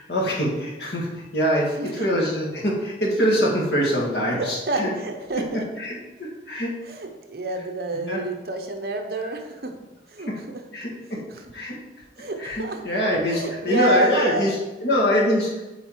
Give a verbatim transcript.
Okay. Yeah, it, it feels it feels unfair sometimes. Yeah, did I Yeah, really touch a nerve there? yeah, it is. You know, I, yeah, it is. You know, it is.